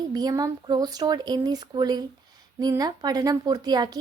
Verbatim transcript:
B M M cross road എന്നീ സ്കൂളിൽ നിന്ന് പഠനം പൂർത്തിയാക്കി.